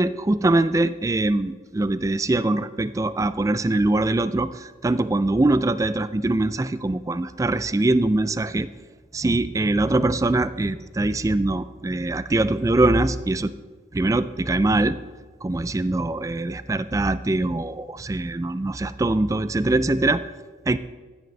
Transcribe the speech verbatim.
Justamente eh, lo que te decía con respecto a ponerse en el lugar del otro, tanto cuando uno trata de transmitir un mensaje como cuando está recibiendo un mensaje, si eh, la otra persona eh, te está diciendo eh, activa tus neuronas, y eso primero te cae mal, como diciendo eh, despertate o, o se, no, no seas tonto, etcétera, etcétera, hay